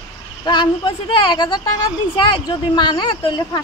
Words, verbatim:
তো আমি কইছি যে এক হাজার টাকা দিছে, যদি মানে তাহলে